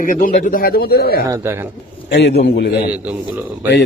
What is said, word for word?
দমটা একটু দেখা যাবে। হ্যাঁ দেখেন, এই যে দমগুলো, এই যে দমগুলো।